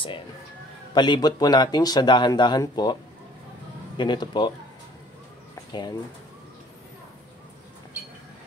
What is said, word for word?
Palibot po natin siya dahan-dahan po. Ganito po. Ayan.